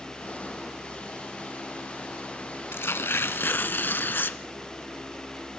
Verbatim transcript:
(no speech)